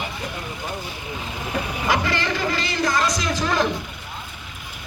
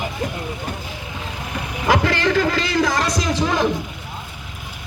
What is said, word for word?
அப்படி இருக்கக்கூடிய இந்த அரசியல் சூழல்